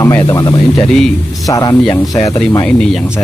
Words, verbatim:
Sama ya teman-teman. Jadi saran yang saya terima ini, yang saya